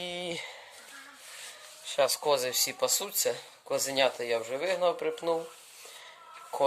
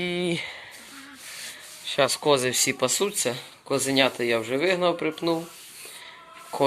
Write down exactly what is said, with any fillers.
І зараз кози всі пасуться. Козенята я вже вигнав, припнув.